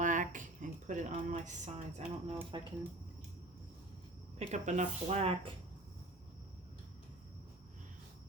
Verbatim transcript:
black and put it on my sides. I don't know if I can pick up enough black.